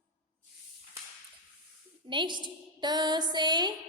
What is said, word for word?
Next, t say